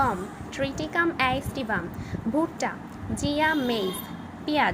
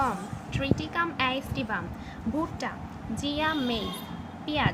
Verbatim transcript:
গম, ট্রিটিকাম অ্যাস্টিভাম, ভুট্টা, জিয়া মেইজ, পেঁয়াজ,